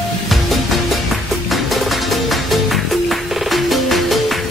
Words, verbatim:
(no speech)